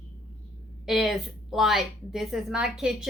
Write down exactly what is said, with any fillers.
is like, this is my kitchen.